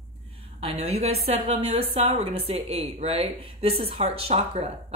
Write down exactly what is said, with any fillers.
I know you guys said it on the other side. We're going to say eight, right? This is heart chakra.